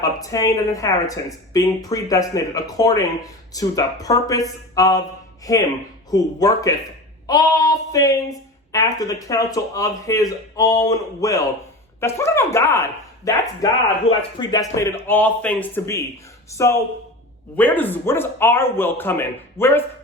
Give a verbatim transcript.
obtained an inheritance, being predestinated according to the purpose of him who worketh all things after the counsel of his own will. That's talking about God. That's God who has predestinated all things to be. So where does where does our will come in? Where is